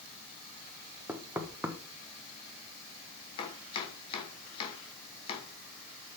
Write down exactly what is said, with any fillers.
(no speech)